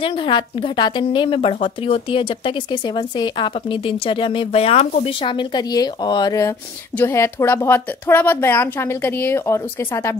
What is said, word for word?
वजन घटाने में बढ़ोतरी होती है। जब तक इसके सेवन से आप अपनी दिनचर्या में व्यायाम को भी शामिल करिए और जो है थोड़ा बहुत थोड़ा बहुत व्यायाम शामिल करिए और उसके साथ आप